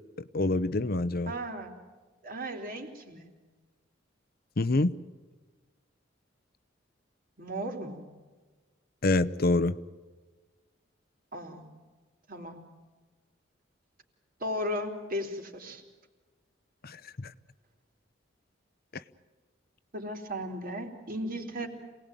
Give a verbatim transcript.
Olabilir mi acaba? Ha, ha renk mi? Hı hı. Mor mu? Evet, doğru. Aa, tamam. Doğru. Bir sıfır. Sıra sende. İngiltere